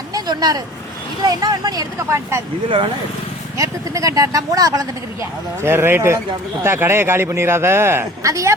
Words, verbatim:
அண்ணன் சொன்னாரு இதுல என்ன வேணுமோ நீ எடுத்துக்கப்பான்ட்டாரு. இதுல வேணா எடுத்து தின்னு கண்டாரு. நான் மூணாவது பழம் தின்னுக்கிறீங்க. சரி ரைட்டு. கடையை காலி பண்ணிடாத. அது ஏன்